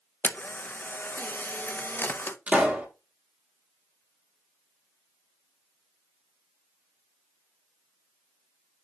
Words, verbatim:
(no speech)